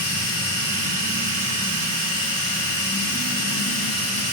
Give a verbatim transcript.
(no speech)